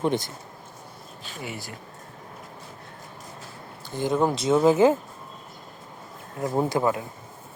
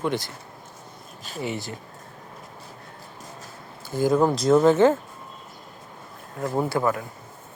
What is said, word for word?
করেছি। এই যে এরকম জিও ব্যাগে এটা বুনতে পারেন।